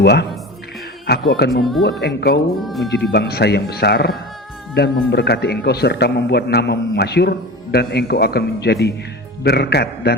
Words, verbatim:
Dua, aku akan membuat engkau menjadi bangsa yang besar dan memberkati engkau serta membuat namamu masyhur, dan engkau akan menjadi berkat dan